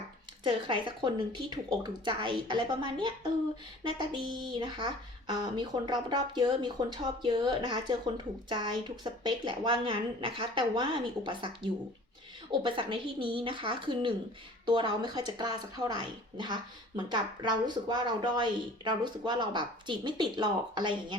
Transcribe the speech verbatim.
เจอใครสักคนหนึ่งที่ถูกอกถูกใจอะไรประมาณเนี้ยเออหน้าตาดีนะคะมีคนรอบๆเยอะมีคนชอบเยอะนะคะเจอคนถูกใจถูกสเปคแหละว่างั้นนะคะแต่ว่ามีอุปสรรคอยู่อุปสรรคในที่นี้นะคะคือหนึ่งตัวเราไม่ค่อยจะกล้าสักเท่าไหร่นะคะเหมือนกับเรารู้สึกว่าเราด้อยเรารู้สึกว่าเราแบบจีบไม่ติดหรอกอะไรอย่างเงี้ย